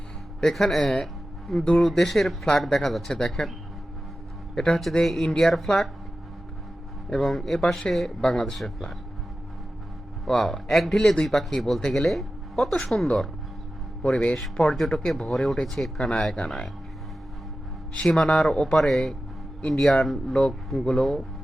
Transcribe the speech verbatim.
এখানে দু দেশের ফ্ল্যাগ দেখা যাচ্ছে, দেখেন এটা হচ্ছে যে ইন্ডিয়ার ফ্ল্যাগ এবং এ পাশে বাংলাদেশের ফ্ল্যাগ। ওয়াও, এক ঢিলে দুই পাখি বলতে গেলে কত সুন্দর পরিবেশ, পর্যটকে ভরে উঠেছে কানায় কানায়। সীমানার ওপারে ইন্ডিয়ান লোকগুলো